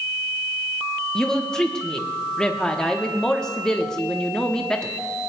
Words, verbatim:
You will treat me, replied I, with more civility when you know me better.